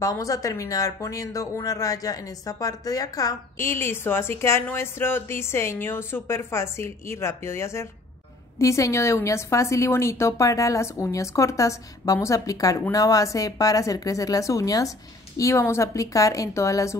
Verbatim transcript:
Vamos a terminar poniendo una raya en esta parte de acá y listo, así queda nuestro diseño súper fácil y rápido de hacer. Diseño de uñas fácil y bonito para las uñas cortas. Vamos a aplicar una base para hacer crecer las uñas y vamos a aplicar en todas las uñas